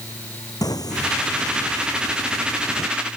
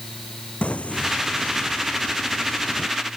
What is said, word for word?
(no speech)